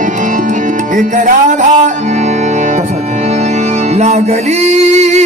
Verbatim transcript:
एक राधा लागली